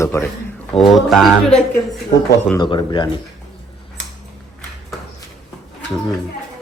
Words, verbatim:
করে ও তান খুব পছন্দ করে বিরিয়ানি। হুম